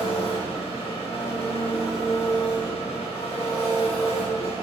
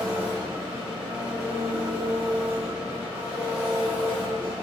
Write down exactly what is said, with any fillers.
(no speech)